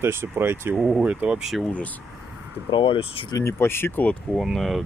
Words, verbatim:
если пройти, о, это вообще ужас. Ты провалишься чуть ли не по щиколотку, он